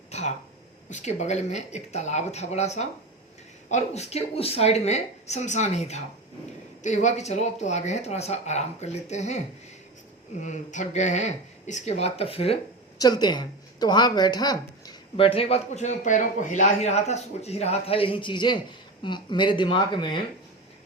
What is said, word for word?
था, उसके बगल में एक तालाब था बड़ा सा, और उसके उस साइड में शमशान ही था। तो ये हुआ कि चलो अब तो आ गए हैं, थोड़ा सा आराम कर लेते हैं, थक गए हैं, इसके बाद तब फिर चलते हैं। तो वहाँ बैठा, बैठने के बाद कुछ पैरों को हिला ही रहा था, सोच ही रहा था यही चीज़ें मेरे दिमाग में